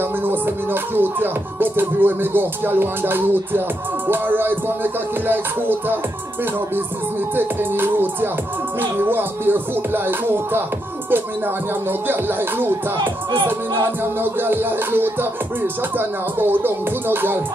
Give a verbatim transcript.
I know say me no cute, yeah. But everywhere me go, y'all under youth, yeah. War ride for me cocky like scooter. Me no business, me take any route, yeah. Me walk barefoot like motor. But me nah nyam no girl like Luther. Me say me nah nyam no girl like Luther. Real shot and now bow down to no girl.